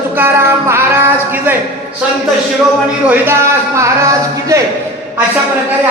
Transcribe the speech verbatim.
तुकाराम महाराज की जय, संत शिरोमणी रोहिदास महाराज की जय. अशा प्रकारे